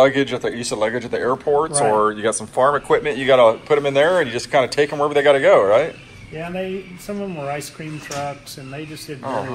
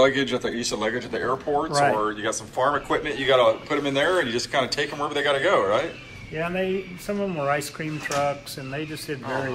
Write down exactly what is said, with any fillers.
luggage at the, you said luggage at the airports, right. Or you got some farm equipment, you got to put them in there and you just kind of take them wherever they got to go, right? Yeah, and they, some of them were ice cream trucks and they just did very